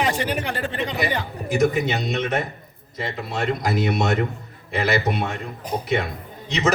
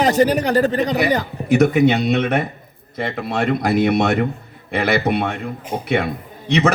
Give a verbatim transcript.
ഇതൊക്കെ ഞങ്ങളുടെ ചേട്ടന്മാരും അനിയന്മാരും ഇളയപ്പന്മാരും ഒക്കെയാണ് ഇവിടെ